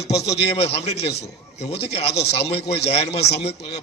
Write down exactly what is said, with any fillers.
પસ્તો જે અમે સાંભળી જ લેશું એવું નથી કે આ તો સામૂહિક હોય જાહેરમાં સામૂહિક